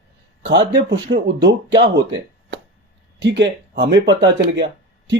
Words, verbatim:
खाद्य प्रसंस्करण उद्योग क्या होते हैं? ठीक है, हमें पता चल गया।